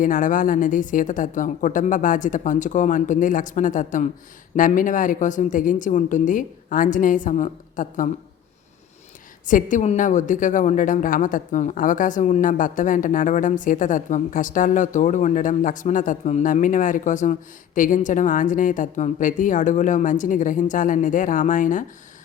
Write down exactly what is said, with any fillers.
నడవాలన్నది సీతతత్వం. కుటుంబ బాధ్యత పంచుకోమంటుంది లక్ష్మణ తత్వం. నమ్మిన వారి కోసం తెగించి ఉంటుంది ఆంజనేయ సమ తత్వం. శక్తి ఉన్న ఒద్దికగా ఉండడం రామతత్వం. అవకాశం ఉన్న భర్త వెంట నడవడం సీతతత్వం. కష్టాల్లో తోడు ఉండడం లక్ష్మణతత్వం. నమ్మిన వారి కోసం తెగించడం ఆంజనేయ తత్వం. ప్రతి అడుగులో మంచిని గ్రహించాలన్నదే రామాయణ